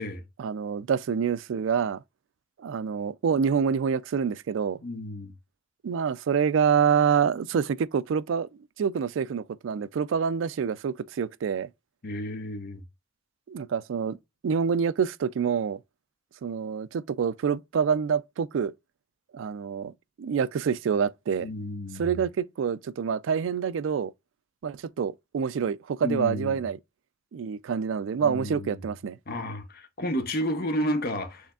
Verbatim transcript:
ええ。あの、出すニュースが、あの、を日本語に翻訳するんですけど、うん。まあ、それが、そうですね、結構プロパ中国の政府のことなんで、プロパガンダ臭がすごく強くて、ええ。なんかその、日本語に訳す時も、その、ちょっとこう、プロパガンダっぽく、あの、訳す必要があっうて、それがん。結構ちょっとまあ大変だけど、まあちょっと面白い、他うでは味わえなん。いいい感じなので、まうあ面白くやってん。ますね。ああ、今度中国語のなんか、